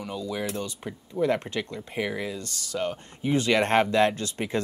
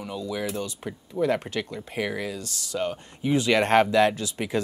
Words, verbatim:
know where those where that particular pair is, so usually I'd have that just because